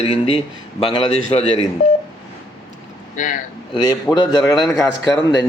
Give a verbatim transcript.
జరిగింది, బంగ్లాదేశ్లో జరిగింది, రేపు కూడా జరగడానికి ఆస్కారం